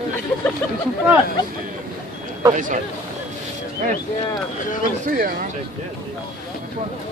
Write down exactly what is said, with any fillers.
Super. Nice one. Nice. Yeah. Good to see you, huh?